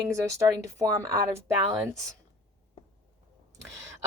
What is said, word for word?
things are starting to form out of balance.